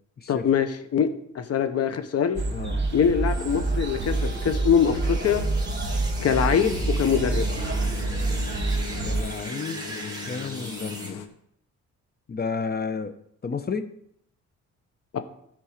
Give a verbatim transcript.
طب صفر. ماشي، مين اسالك بقى اخر سؤال؟ اه مين اللاعب المصري اللي كسب كاس امم افريقيا كلاعب وكمدرب؟ لعيب وكان مدرب. ده ده مصري؟ آه.